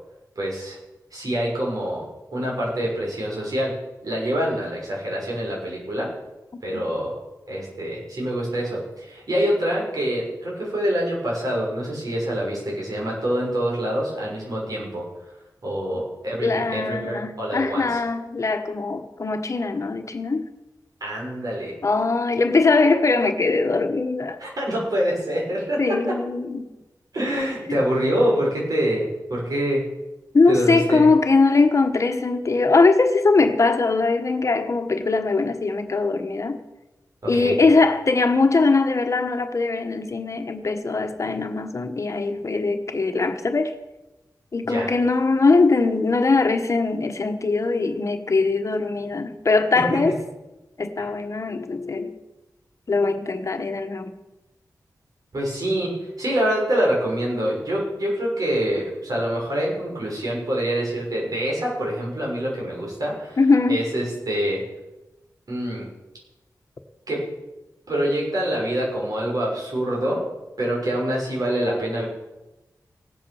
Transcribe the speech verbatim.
pues sí hay como una parte de presión social. La llevan a la exageración en la película, pero este, sí me gusta eso. Y hay otra que creo que fue del año pasado, no sé si esa la viste, que se llama Todo en Todos Lados al Mismo Tiempo, o Everything Everywhere All at Once. Ajá, la como, como China, ¿no? De China. Ándale. Ay, lo empecé a ver, pero me quedé dormida. No puede ser. Sí. ¿Te aburrió? ¿Por qué te, por qué te No sé, dormiste? como que no le encontré sentido. A veces eso me pasa, o sea, dicen que hay como películas muy buenas y yo me quedo dormida. Ok. Y esa tenía muchas ganas de verla, no la pude ver en el cine, empezó a estar en Amazon y ahí fue de que la empecé a ver. Y como que Ya. no, no le entendí, no le agarré sen- el sentido y me quedé dormida. Pero tal vez está buena, entonces lo intentaré de nuevo. Pues sí, sí, la verdad te la recomiendo. Yo, yo creo que, o sea, a lo mejor en conclusión podría decirte, de esa, por ejemplo, a mí lo que me gusta Ujú. es este, mm, que proyectan la vida como algo absurdo, pero que aún así vale la pena